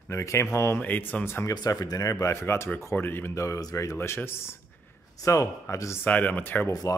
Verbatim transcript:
And then we came home, ate some samgyeopsal for dinner, but I forgot to record it even though it was very delicious. So I've just decided I'm a terrible vlogger.